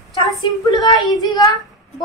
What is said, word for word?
చాలా సింపుల్ గా ఈజీగా